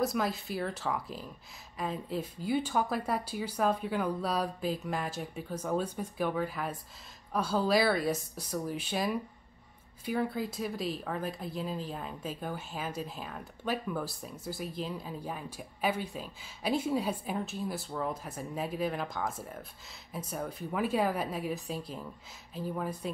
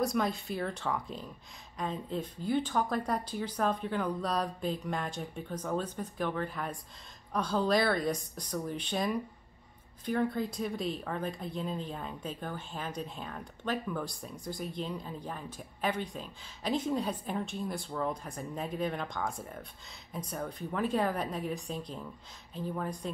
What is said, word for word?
was my fear talking. And if you talk like that to yourself, you're going to love Big Magic, because Elizabeth Gilbert has a hilarious solution. Fear and creativity are like a yin and a yang. They go hand in hand. Like most things, there's a yin and a yang to everything. Anything that has energy in this world has a negative and a positive. And so if you want to get out of that negative thinking and you want to think